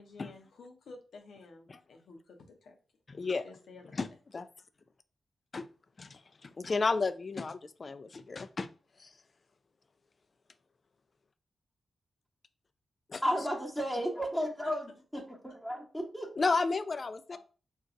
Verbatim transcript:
Jen, who cooked the ham and who cooked the turkey? Yeah. Just say about that. That's Jen, I love you. You know I'm just playing with you, girl. I was about to say. No, I meant what I was saying.